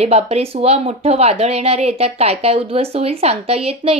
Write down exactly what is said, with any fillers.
बापरे सुवा मोठं वादळ येणार आहे, त्यात काय काय उद्ध्वस्त होईल सांगता येत नाही.